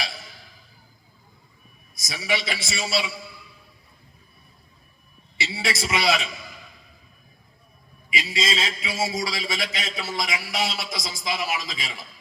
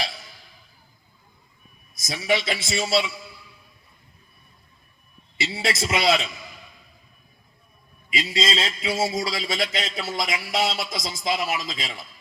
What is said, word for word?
Central consumer index പ്രകാരം ഇന്ത്യയിൽ ഏറ്റവും കൂടുതൽ വിലക്കയറ്റമുള്ള രണ്ടാമത്തെ സംസ്ഥാനമാണെന്ന് കേരളം.